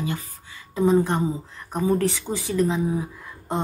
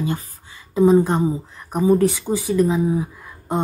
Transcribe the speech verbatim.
temen kamu, kamu diskusi dengan